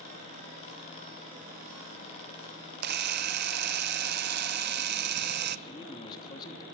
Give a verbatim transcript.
Closing.